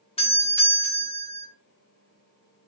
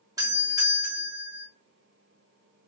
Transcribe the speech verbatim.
(no speech)